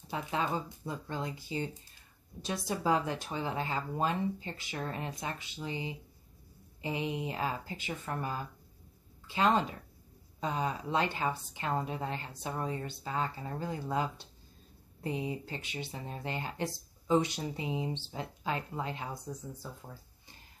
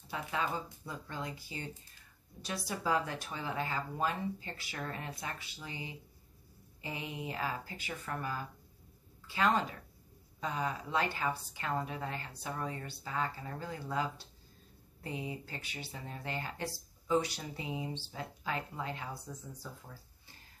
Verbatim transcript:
I thought that would look really cute. Just above the toilet, I have one picture, and it's actually a uh, picture from a calendar, uh, lighthouse calendar that I had several years back, and I really loved the pictures in there. They have, it's ocean themes, but I, lighthouses and so forth.